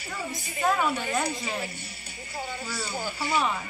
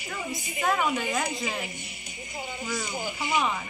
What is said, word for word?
No, you sat on the engine room. Come on.